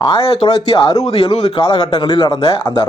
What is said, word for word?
ஆயிரத்தி தொள்ளாயிரத்தி அறுபது எழுபது காலகட்டங்களில் நடந்த அந்த